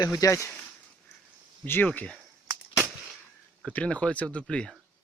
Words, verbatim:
Гудять бджілки, котрі знаходяться в дуплі.